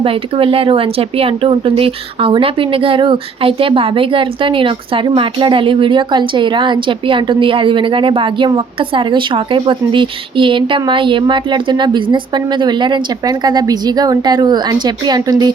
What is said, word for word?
బయటకు వెళ్ళారు అని చెప్పి అంటూ ఉంటుంది. అవునా పిన్ని గారు, అయితే బాబాయ్ గారితో నేను ఒకసారి మాట్లాడాలి, వీడియో కాల్ చేయరా అని చెప్పి అంటుంది. అది వినగానే భాగ్యం ఒక్కసారిగా షాక్ అయిపోతుంది. ఏంటమ్మా ఏం మాట్లాడుతున్నా, బిజినెస్ పని మీద వెళ్ళారని చెప్పాను కదా, బిజీగా ఉంటారు అని చెప్పి అంటుంది.